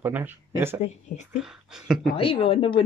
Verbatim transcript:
poner? ¿Esa? Este, este. Ay, me van a poner